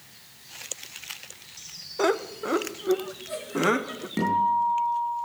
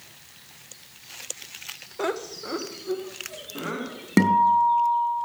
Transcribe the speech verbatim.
(no speech)